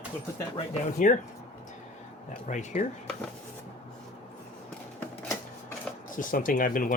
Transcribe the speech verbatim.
I'm going to put that right down here. That right here. This is something I've been